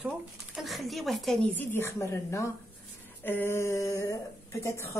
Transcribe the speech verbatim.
كنخليوه تاني يزيد يخمر لنا. أه بوتيتر